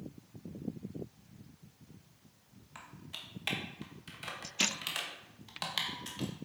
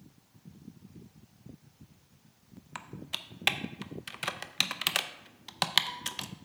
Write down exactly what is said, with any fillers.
(no speech)